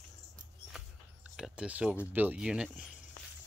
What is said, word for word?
Got this overbuilt unit.